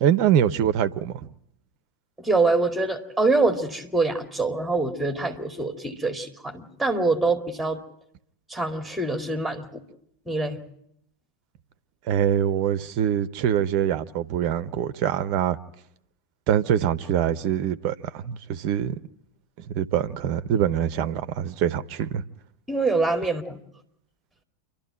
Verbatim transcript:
哎，那你有去过泰国吗？有诶、我觉得哦，因为我只去过亚洲，然后我觉得泰国是我自己最喜欢的，但我都比较常去的是曼谷。你嘞？哎，我是去了一些亚洲不一样的国家，那但是最常去的还是日本啊，就是日本可能日本跟香港吧是最常去的。因为有拉面吗？